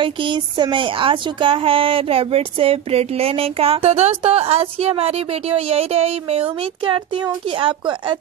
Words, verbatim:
कि समय आ चुका है रैबिट से ब्रेड लेने का। तो दोस्तों आज की हमारी वीडियो यही रही। मैं उम्मीद करती हूँ कि आपको